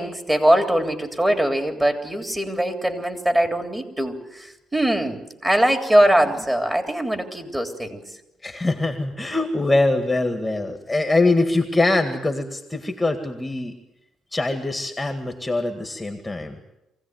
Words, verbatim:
They've all told me to throw it away, but you seem very convinced that I don't need to. Hmm, I like your answer. I think I'm going to keep those things. Well, well, well. I, I mean, if you can, because it's difficult to be childish and mature at the same time.